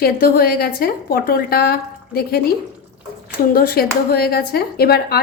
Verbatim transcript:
সেদ্ধ হয়ে গেছে, পটলটা দেখে নিই, সুন্দর সেদ্ধ হয়ে গেছে। এবার